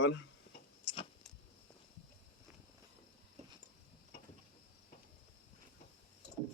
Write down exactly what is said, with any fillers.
on.